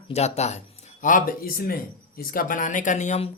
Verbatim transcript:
जाता है। अब इसमें इसका बनाने का नियम